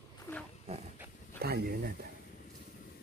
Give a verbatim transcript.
大爷奶奶。